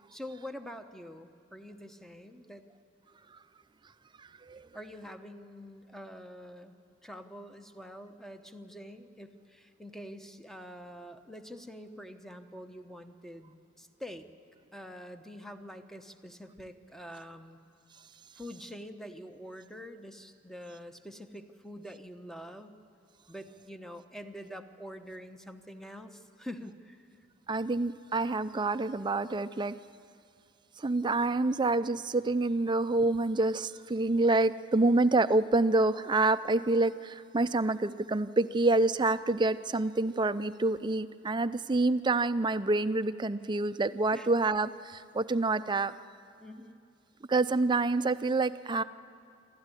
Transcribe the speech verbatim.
So what about you? Are you the same? That are you having uh, trouble as well uh, choosing if, in case, uh, let's just say, for example, you wanted steak. Uh, do you have like a specific um, food chain that you order? This the specific food that you love, but you know ended up ordering something else. I think I have got it about it. Like sometimes I'm just sitting in the home and just feeling like the moment I open the app, I feel like my stomach has become picky. I just have to get something for me to eat. And at the same time, my brain will be confused like what to have, what to not have. Because sometimes I feel like